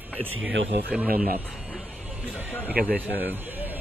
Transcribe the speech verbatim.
Het is hier heel hoog en heel nat. Ik heb deze